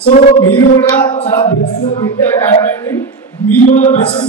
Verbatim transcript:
so మీరు కూడా చాలా బెస్ట్ గా ప్రిపేర్ కావాలని మీరు కూడా బెస్ట్